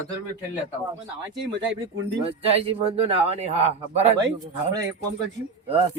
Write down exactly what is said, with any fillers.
પંદર મિનિટ લેતા આવો. નાવાની મજા આવી કુંડી મજા આવી બંધો નાવાની. હા બરાબર આપણે એક કામ કરશું.